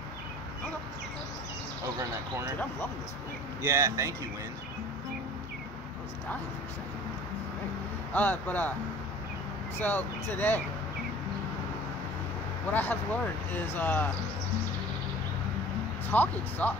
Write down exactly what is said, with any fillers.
Over in that corner. Dude, I'm loving this wind. Yeah, thank you, wind. I was dying for a second. Right. Uh, but, uh, so today, what I have learned is, uh, talking sucks.